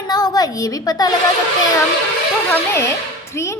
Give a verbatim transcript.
करना होगा ये भी पता लगा सकते हैं हम। तो हमें थ्री